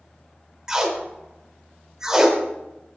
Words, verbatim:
(no speech)